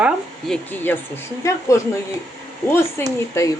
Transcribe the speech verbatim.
які я сушу для кожної осені та й